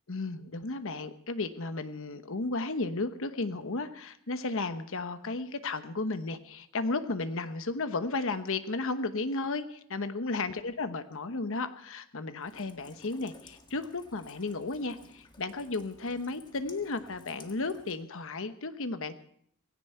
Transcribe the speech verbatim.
Ừm, đúng á bạn. Cái việc mà mình uống quá nhiều nước trước khi ngủ á, nó sẽ làm cho cái cái thận của mình nè, trong lúc mà mình nằm xuống nó vẫn phải làm việc mà nó hổng được nghỉ ngơi, là mình cũng làm cho nó rất là mệt mỏi luôn đó. Mà mình hỏi thêm bạn xíu nè, trước lúc mà bạn đi ngủ á nha, bạn có dùng thêm máy tính hoặc là bạn lướt điện thoại trước khi mà bạn